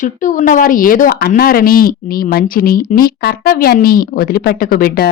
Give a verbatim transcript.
చుట్టూ ఉన్నవారు ఏదో అన్నారని నీ మంచిని నీ కర్తవ్యాన్ని వదిలిపెట్టకు బిడ్డా.